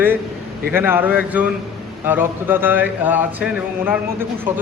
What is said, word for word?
এখানে আরও একজন রক্তদাতা আছেন এবং ওনার মধ্যে খুব